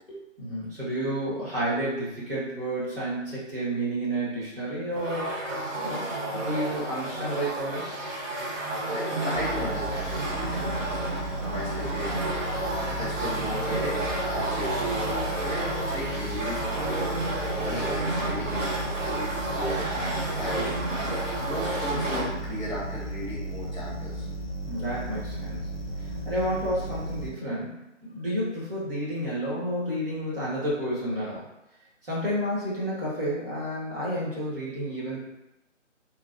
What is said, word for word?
Mm, so, do you highlight difficult words and check their meaning in a dictionary, or do you understand by thoughts? I try to understand uh, myself clearly. That's the main uh, objective. When reading meaningful words, reading feels slower. I most things get clear after reading more chapters. That makes sense. And I want to ask something different. Do you prefer reading alone or reading with another person around? Sometimes I sit in a cafe and I enjoy reading even